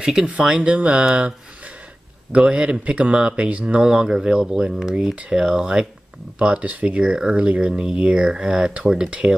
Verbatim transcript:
If you can find him, uh, go ahead and pick him up. He's no longer available in retail. I bought this figure earlier in the year, uh, toward the tail